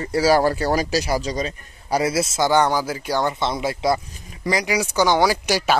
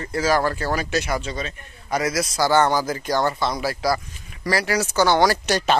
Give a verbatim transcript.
এদের আমাকে অনেকটাই সাহায্য করে। আর এদের ছাড়া আমাদেরকে আমার ফার্মটা একটা মেনটেন্স করা অনেকটাই টাফ